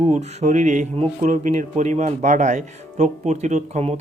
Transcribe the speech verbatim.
গরুর শরীরে হিমোগ্লোবিনের পরিমাণ বাড়ায়, রোগ প্রতিরোধ ক্ষমতা